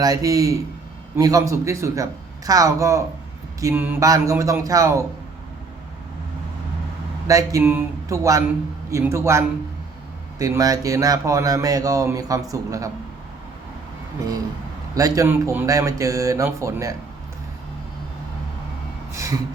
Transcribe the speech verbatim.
อะไรที่มีความสุขที่สุดครับข้าวก็กินบ้านก็ไม่ต้องเช่าได้กินทุกวันอิ่มทุกวันตื่นมาเจอหน้าพ่อหน้าแม่ก็มีความสุขแล้วครับนี่และจนผมได้มาเจอน้องฝนเนี่ย